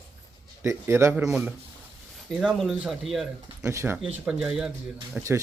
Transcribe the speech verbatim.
ਤੇ ਇਹਦਾ ਫਿਰ ਮੁੱਲ ਇਹਦਾ ਮੁੱਲ ਵੀ ਸੱਠ ਹਜ਼ਾਰ। ਅੱਛਾ ਇਹ ਛਪੰਜਾ ਹਜ਼ਾਰ ਦੀ ਦੇ ਦਾਂਗੇ। ਅੱਛਾ